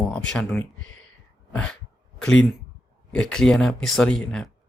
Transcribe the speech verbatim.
ออปชันตรงนี้อ่ะ clean เอ่อ clear นะครับ history นะครับ